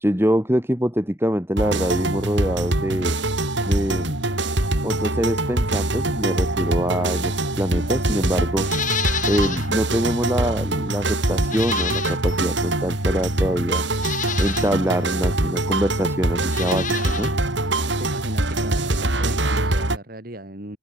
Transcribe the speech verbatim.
Yo, yo creo que hipotéticamente, la verdad, vivimos rodeados de, de otros seres pensantes, me refiero a en otros planetas. Sin embargo, eh, no tenemos la, la aceptación o la capacidad mental para todavía entablar una, una conversación así sea básica, ¿no? ¿Te imaginas que cada cosa puede cambiar la realidad en un